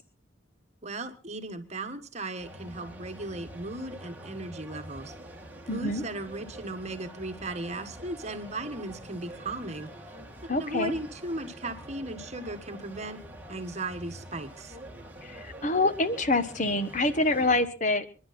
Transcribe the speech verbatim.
Well, eating a balanced diet can help regulate mood and energy levels. Foods Hmm. that are rich in omega three fatty acids and vitamins can be calming, and Okay. avoiding too much caffeine and sugar can prevent anxiety spikes. Oh, interesting. I didn't realize that